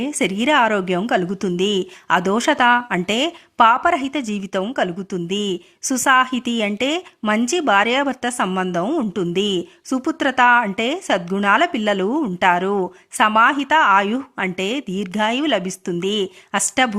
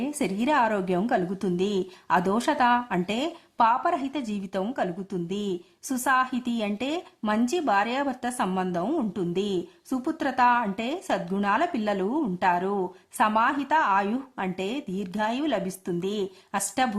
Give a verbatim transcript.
శరీర ఆరోగ్యం కలుగుతుంది. అదోషత అంటే పాపరహిత జీవితం కలుగుతుంది. సుసాహితి అంటే మంచి భార్యాభర్త సంబంధం ఉంటుంది. సుపుత్రత అంటే సద్గుణాల పిల్లలు ఉంటారు. సమాహిత ఆయు అంటే దీర్ఘాయువు లభిస్తుంది. అష్టభు